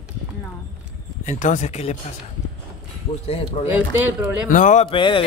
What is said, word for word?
No. Entonces, ¿qué le pasa? Usted es el problema. Usted es el problema. No, espere.